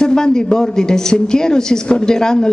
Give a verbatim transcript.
Osservando i bordi del sentiero si scorgeranno